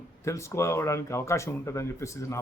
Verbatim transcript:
తెలుసుకోవడానికి అవకాశం ఉంటుందని చెప్పేసి నా